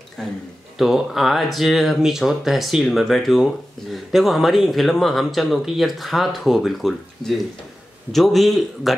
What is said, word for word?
तो आज मी छो तहसील में बैठी हूँ। देखो हमारी फिल्म में हम चंदो की यथार्थ हो बिल्कुल जी, जो भी